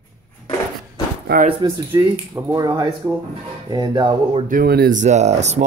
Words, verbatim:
All right, it's Mister G, Memorial High School, and uh, what we're doing is uh, small